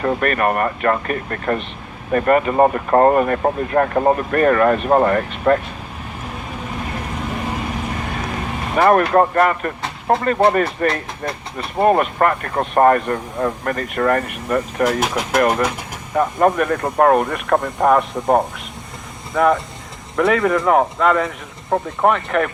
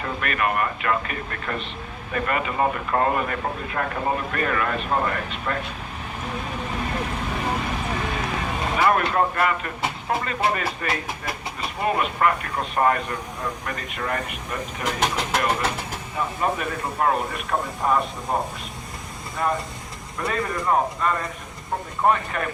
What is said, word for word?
to have been on that junket because they burnt a lot of coal and they probably drank a lot of beer as well, I expect. Now we've got down to probably what is the, the, the smallest practical size of, of miniature engine that uh, you could build, and that lovely little Burrell just coming past the box. Now, believe it or not, that engine's probably quite capable